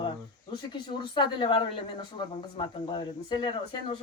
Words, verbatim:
Rusya kişi Rusya dili var öyle beni sorudan kızmatın var öyle. Sen sen